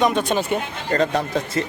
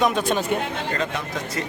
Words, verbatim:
দাম চাচ্ছেন আজকে? এটার দাম চাচ্ছি